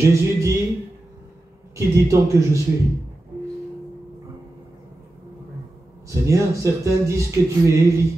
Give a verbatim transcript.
Jésus dit, qui dit-on que je suis? Seigneur, certains disent que tu es Élie.